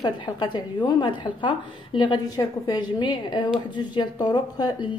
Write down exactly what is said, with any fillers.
في هذه الحلقه تاع اليوم. هذه الحلقه اللي غادي نشاركوا فيها جميع واحد جوج ديال الطرق